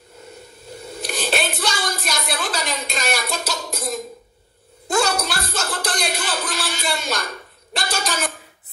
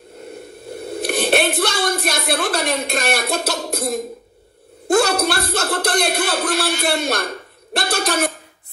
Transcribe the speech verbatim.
Enti wa wonti ase no da ne nkran akotopu wo kuma so akoto ye ke wo bruman kamwa da tota no